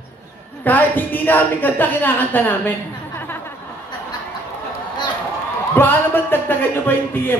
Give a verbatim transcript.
Kahit hindi namin kanta, kinakanta namin. Baka naman dagdagan nyo ba yung T